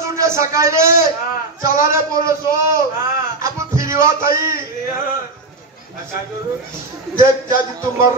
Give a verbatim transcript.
उठे सकाळे चला रे polo so आपण फिरवा ताई देख जाजी तू मर